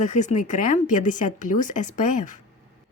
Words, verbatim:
Захисний крем п'ятдесят плюс ес пе еф.